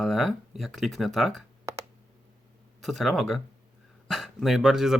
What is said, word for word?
Ale jak kliknę tak, to teraz mogę. Najbardziej